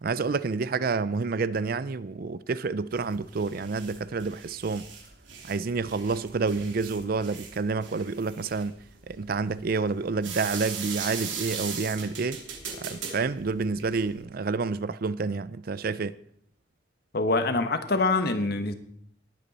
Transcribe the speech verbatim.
انا عايز اقول لك ان دي حاجه مهمه جدا يعني، وبتفرق دكتور عن دكتور. يعني انا الدكاتره اللي بحسهم عايزين يخلصوا كده وينجزوا، اللي هو لا بيكلمك ولا بيقول لك مثلا انت عندك ايه، ولا بيقول لك ده علاج بيعالج ايه او بيعمل ايه، فاهم؟ دول بالنسبه لي غالبا مش بروح لهم تاني. يعني انت شايف ايه؟ هو انا معاك طبعا ان